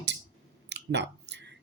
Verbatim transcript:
Now,